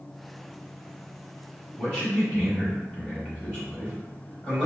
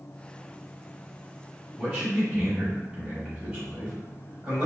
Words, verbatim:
What should you gain her? Demanded his wife.